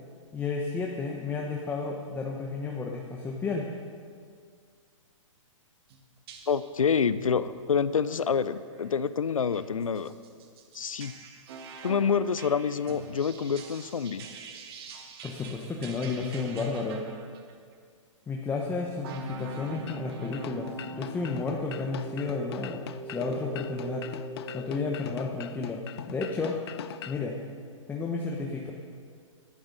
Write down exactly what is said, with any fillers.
y el siete me han dejado dar un pequeño borde facial piel. Ok, pero, pero entonces, a ver, tengo, tengo una duda, tengo una duda. Si tú me muerdes ahora mismo, yo me convierto en zombie. Por supuesto que no, yo no soy un bárbaro. Mi clase de simplificación es como las películas. Yo soy un muerto que ha nacido de nuevo. Si la otra oportunidad no te voy a enfermar, tranquilo. De hecho, mire, tengo mi certificado.